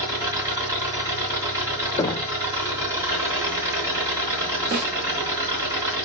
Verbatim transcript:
(no speech)